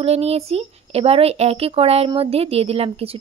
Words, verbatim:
তুলে নিয়েছি। এবার ওই একই কড়াইয়ের মধ্যে দিয়ে দিলাম কিছু